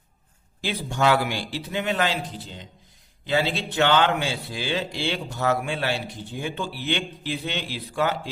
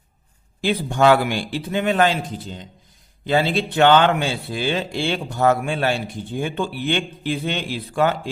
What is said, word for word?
इस भाग में इतने में लाइन खींचे हैं, यानी कि चार में से एक भाग में लाइन खींची है, तो ये इसे इसका